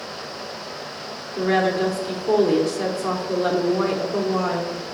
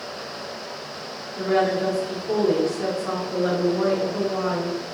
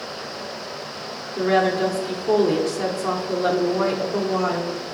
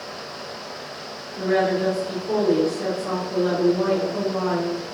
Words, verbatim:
The rather dusky foliage sets off the lemon white of the wine